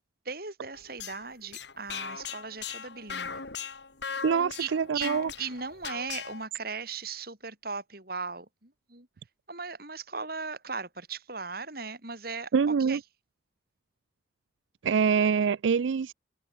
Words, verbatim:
Desde essa idade, a escola já é toda bilíngue. Nossa, que E legal. e e não é uma creche super top, uau. Uhum. É uma uma escola, claro, particular, né, mas é ok. Uhum. Eh, eles